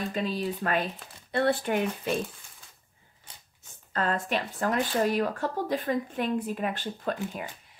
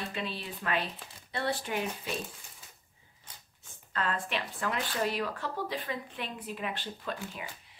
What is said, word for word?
I'm going to use my illustrated face uh, stamp. So I'm going to show you a couple different things you can actually put in here.